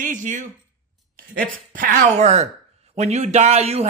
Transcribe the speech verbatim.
sees you. It's power. When you die, you